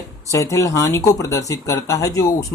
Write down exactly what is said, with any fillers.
सेथिल हानि को प्रदर्शित करता है जो उस